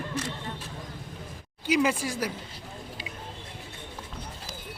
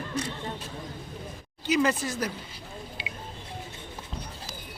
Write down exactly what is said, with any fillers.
কি মেসেজ দেব?